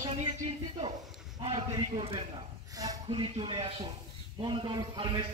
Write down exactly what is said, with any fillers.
সমস্যা নিয়ে চিন্তিত? আর দেরি করবেন না, এক্ষুনি চলে আসুন মন্ডল ফার্মেসি।